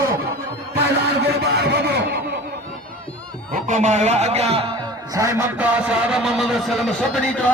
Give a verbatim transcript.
kailan gubar mo hukum ala agya saya magkasara mamala sa lamasab dito